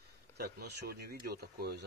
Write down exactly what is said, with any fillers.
Так, у нас сегодня видео такое